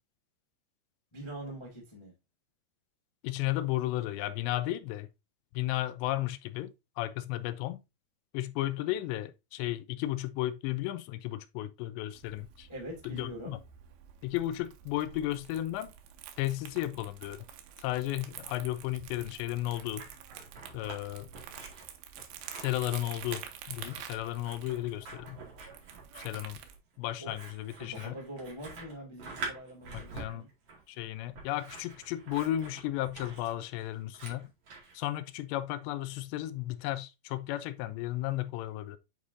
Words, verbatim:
Binanın maketini. İçine de boruları. Ya bina değil de bina varmış gibi. Arkasında beton. Üç boyutlu değil de şey iki buçuk boyutluyu biliyor musun? İki buçuk boyutlu gösterim. Evet biliyorum. İki buçuk boyutlu gösterimden tesisi yapalım diyorum. Sadece hidrofoniklerin şeylerin olduğu e, seraların olduğu seraların olduğu yeri gösterelim. Seranın başlangıcında bitişine. Makinenin şeyine. Ya küçük küçük boruymuş gibi yapacağız bazı şeylerin üstüne. Sonra küçük yapraklarla süsleriz, biter. Çok gerçekten diğerinden de kolay olabilir.